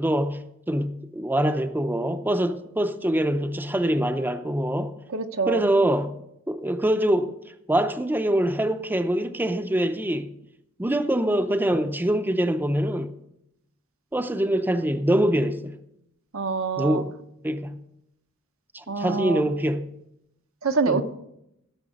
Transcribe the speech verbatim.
또 좀 완화될 거고, 버스, 버스 쪽에는 또 차들이 많이 갈 거고. 그렇죠. 그래서, 그, 저, 완충작용을 해롭게 뭐 이렇게 해줘야지, 무조건 뭐 그냥 지금 규제는 보면은 버스 전용 차선이 너무 비어 있어요. 어... 너무, 그러니까. 차선이 어... 너무 비어. 차선이 어...